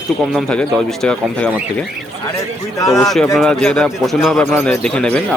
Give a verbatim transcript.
একটু কম দাম থাকে, দশ বিশ টাকা কম থাকে আমার থেকে। তো অবশ্যই আপনারা যেটা পছন্দ হবে আপনারা দেখে নেবেন।